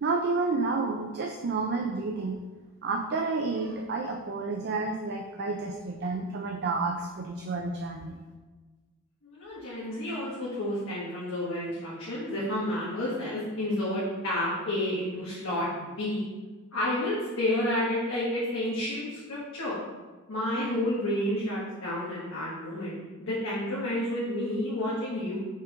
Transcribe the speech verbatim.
Not even loud, just normal breathing. After I eat, I apologize like I just returned from a dark spiritual journey. You know, Gen Z also throws tantrums over instructions. If a manual says insert tab A into slot B, I will stare at it like it's ancient scripture. My whole brain shuts down at that moment. The tantrum ends with me watching you